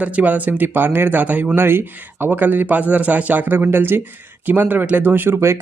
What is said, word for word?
ची बाजार समिती पारनेर जात आहे. उन्हाळी आवक आलेली पाच हजार सहाशे अकरा क्विंटलची. किमान दर भेटले दोनशे रुपये.